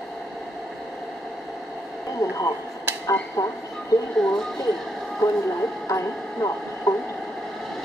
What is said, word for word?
Eineinhalb. Abfahrt zehn Uhr zehn. Runway eins Nord und